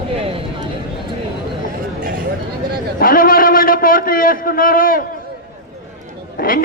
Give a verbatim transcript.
అనుమానం పూర్తి చేస్తున్నారు.